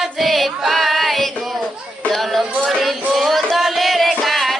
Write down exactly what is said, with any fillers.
যে পাই গো দল করিব দলের গান